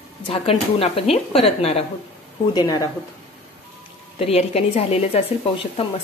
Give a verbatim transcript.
झाकण ठेवून आपण हे परतणार आहोत, होऊ देणार आहोत. तर या ठिकाणी झालेलंच असेल, पाहू शकता मस्त